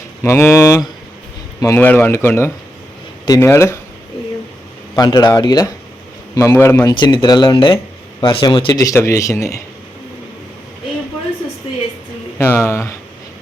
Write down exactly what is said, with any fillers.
మమ్ము మమ్మగాడు వండుకోండు తిన్నాడు పంటడు ఆడిగిడ మమ్మగాడు మంచి నిద్రలో ఉండే వర్షం వచ్చి డిస్టర్బ్ చేసింది.